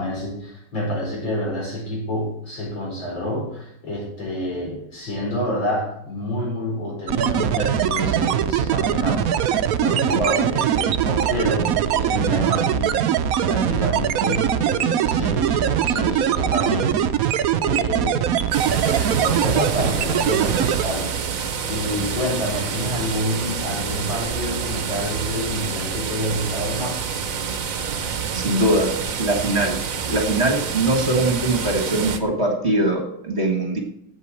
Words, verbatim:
Messi. Me parece que de verdad ese equipo se consagró, este, siendo de verdad muy, muy, o teniendo muy merecido ese, ese campeonato. Porque, wow, el, el portero, el Neymar, prácticamente se hizo totalmente y cuéntame, ¿tienes algún, algún partido como tal de mundial que te haya gustado más? Sin duda, la final. La final no solamente me pareció el mejor partido del mundial,